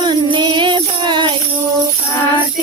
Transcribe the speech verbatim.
ને ભાઈઓ